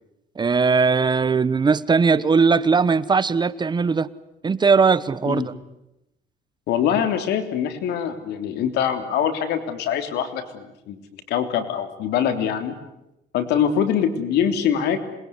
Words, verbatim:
آه ناس تانية تقول لك لا ما ينفعش اللي هي بتعمله ده. انت ايه رأيك في الحوار ده؟ مم. والله انا شايف ان احنا يعني انت اول حاجه انت مش عايش لوحدك في في- في الكوكب او في البلد يعني. فانت المفروض اللي بيمشي معاك